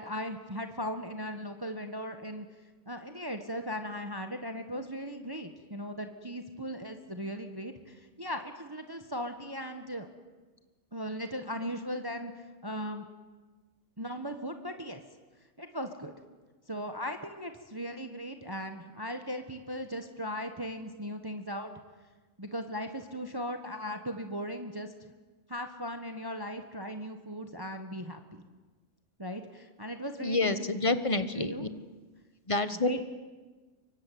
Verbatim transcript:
I had found in a local vendor in uh, India itself, and I had it, and it was really great. You know, the cheese pull is really great. Yeah, it is little salty and uh, a little unusual than um, normal food, but yes, it was good. So I think it's really great, and I'll tell people just try things, new things out, because life is too short uh, to be boring. Just have fun in your life, try new foods, and be happy, right? And it was really Yes, great speaking with definitely. you. It was That's great.